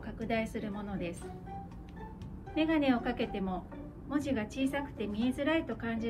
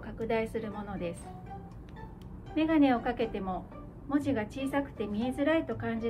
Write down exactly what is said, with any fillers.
拡大するものです。メガネをかけても文字が小さくて見えづらいと感じ